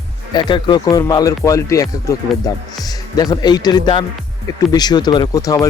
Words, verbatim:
এক এক রকমের মালের কোয়ালিটি, এক এক রকমের দাম। দেখুন এইটারই দাম একটু বেশি হতে পারে, কোথাও আবার